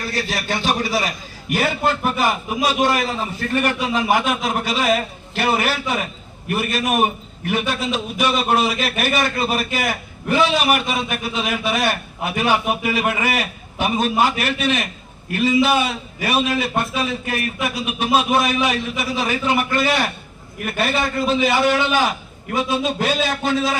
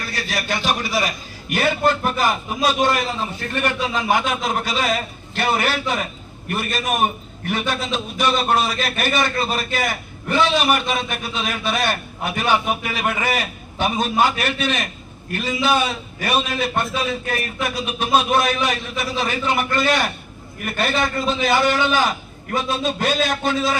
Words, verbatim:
ಕೆಲಸ ಕೊಟ್ಟಿದ್ದಾರೆ. ಏರ್ಪೋರ್ಟ್ ಪಕ್ಕ ತುಂಬಾ ದೂರ ಇಲ್ಲ, ನಮ್ಮ ಶಿಡ್ಲಘಟ್ಟ ನಾನು ಮಾತಾಡ್ತಾ ಇರ್ಬೇಕಾದ್ರೆ ಕೆಲವರು ಹೇಳ್ತಾರೆ ಇವ್ರಿಗೇನು ಇಲ್ಲಿರ್ತಕ್ಕಂಥ ಉದ್ಯೋಗ ಕೊಡೋರಿಗೆ ಕೈಗಾರಿಕೆಗಳು ಬರಕ್ಕೆ ವಿರೋಧ ಮಾಡ್ತಾರೆ ಅಂತಕ್ಕಂಥದ್ದು ಹೇಳ್ತಾರೆ. ಅದೆಲ್ಲ ತಪ್ಪು ತಿಳಿಬೇಡ್ರಿ. ತಮಗೊಂದು ಮಾತು ಹೇಳ್ತೀನಿ, ಇಲ್ಲಿಂದ ದೇವನಹಳ್ಳಿ ಪಕ್ಕದಲ್ಲಿ ಇರ್ತಕ್ಕಂಥ ತುಂಬಾ ದೂರ ಇಲ್ಲ. ಇಲ್ಲಿರ್ತಕ್ಕಂಥ ರೈತರ ಮಕ್ಕಳಿಗೆ ಇಲ್ಲಿ ಕೈಗಾರಿಕೆಗಳು ಬಂದು ಯಾರು ಹೇಳಲ್ಲ. ಇವತ್ತೊಂದು ಬೇಲಿ ಹಾಕೊಂಡಿದ್ದಾರೆ.